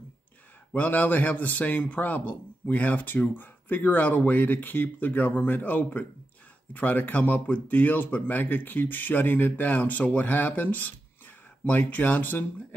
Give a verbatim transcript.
Well, now they have the same problem. We have to figure out a way to keep the government open. They try to come up with deals, but MAGA keeps shutting it down. So what happens? Mike Johnson